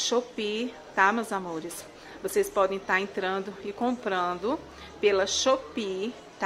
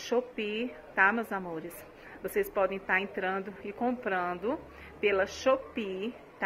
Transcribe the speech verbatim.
Shopee, tá, meus amores? Vocês podem estar entrando e comprando pela Shopee,